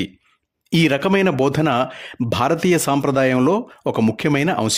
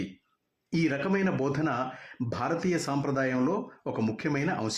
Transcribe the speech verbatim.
ఈ రకమైన బోధన భారతీయ సాంప్రదాయంలో ఒక ముఖ్యమైన అంశం.